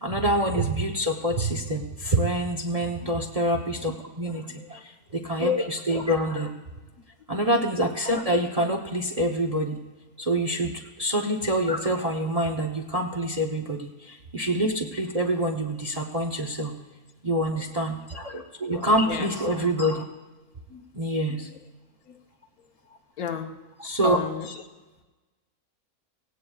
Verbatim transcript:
Another one is build support system, friends, mentors, therapists, or community. They can help you stay grounded. Another thing is accept that you cannot please everybody. So you should subtly tell yourself and your mind that you can't please everybody. If you live to please everyone, you will disappoint yourself. You understand? So you can't please Yes. everybody. Yes. Yeah. So Um,